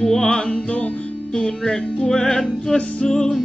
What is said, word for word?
Cuando tu recuerdo es un